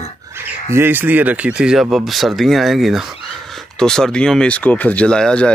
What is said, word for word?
ये इसलिए रखी थी, जब अब सर्दियाँ आएंगी ना तो सर्दियों में इसको फिर जलाया जाए।